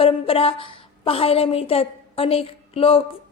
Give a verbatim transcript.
परंपरा पाहायला मिळतात. अनेक लोक